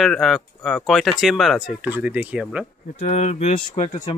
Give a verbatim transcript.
কয়টা চেম্বার আছে একটু যদি দেখি আমরা। এটার বেশ কয়েকটা চেম্বার